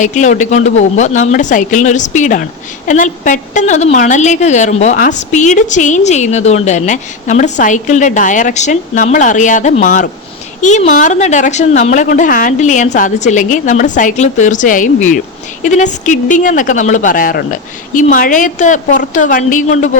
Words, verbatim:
Cycle ഓട്ടിക്കൊണ്ട് പോകുമ്പോൾ നമ്മുടെ സൈക്കിളിന് ഒരു സ്പീഡാണ്. എന്നാൽ പെട്ടെന്ന് അത് മണലിലേക്ക് കയറുമ്പോൾ ആ സ്പീഡ് ചേഞ്ച് ചെയ്യുന്നത് കൊണ്ട് തന്നെ നമ്മുടെ സൈക്കിളിൻ്റെ ഡയറക്ഷൻ നമ്മൾ അറിയാതെ മാറും. ഈ മാറുന്ന ഡയറക്ഷൻ നമ്മളെ കൊണ്ട് ഹാൻഡിൽ ചെയ്യാൻ സാധിച്ചില്ലെങ്കിൽ നമ്മുടെ സൈക്കിൾ തീർച്ചയായും വീഴും. ഇതിനെ സ്കിഡിങ് എന്നൊക്കെ നമ്മൾ പറയാറുണ്ട്. ഈ മഴയത്ത് പുറത്ത് വണ്ടിയും കൊണ്ട്